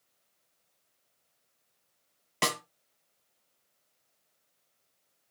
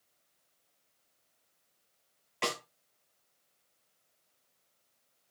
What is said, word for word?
(no speech)